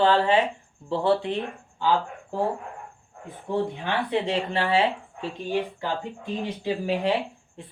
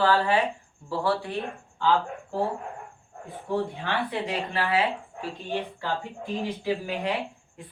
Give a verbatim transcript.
सवाल है, बहुत ही आपको इसको ध्यान से देखना है क्योंकि ये काफ़ी तीन स्टेप में है।